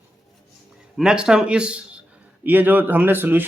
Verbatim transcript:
next हम इस ये जो हमने सोल्यूशन